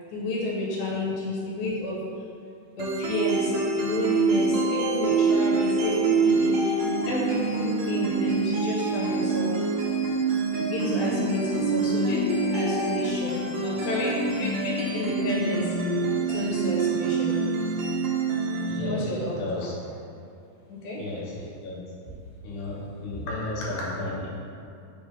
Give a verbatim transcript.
the weight of your challenges, the weight of your fears, the loneliness, even your traumas, everything, everything, and to just find yourself. You begin to isolate yourself. So then isolation. I'm sorry, building independence turns to isolation. So what's Yes, your it thought on does. that? Okay? Yes, it does. You know, independence can become